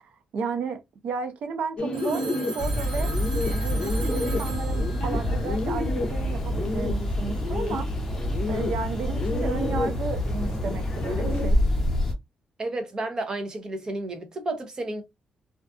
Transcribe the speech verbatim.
Yani, yelkeni ben çok zor bir spordur ve bütün insanların hayatında özellikle erkeklerin yapabileceğini düşünmüştüm ama, eee, yani, benim için de ön yargıymış demek ki böyle bir şey. Evet, ben de aynı şekilde senin gibi tıpatıp senin